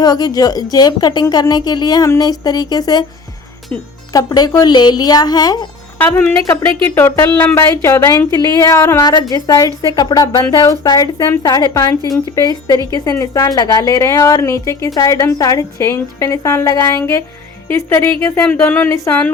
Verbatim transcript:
होगी। जो जेब कटिंग करने के लिए हमने इस तरीके से कपड़े को ले लिया है। अब हमने कपड़े की टोटल लंबाई चौदह इंच ली है और हमारा जिस साइड से कपड़ा बंद है उस साइड से हम साढ़े पाँच इंच पे इस तरीके से निशान लगा ले रहे हैं और नीचे की साइड हम साढ़े छः इंच पे निशान लगाएंगे। इस तरीके से हम दोनों निशान